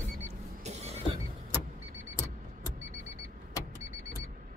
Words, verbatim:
(no speech)